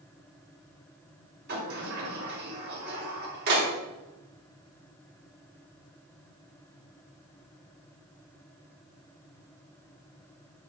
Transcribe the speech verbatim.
(no speech)